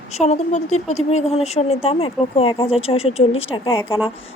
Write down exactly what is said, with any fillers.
সনাতন পদ্ধতির প্রতি ভরি ঘনস্বর্ণের দাম এক লক্ষ এক হাজার ছয়শো চল্লিশ টাকা এক আনা।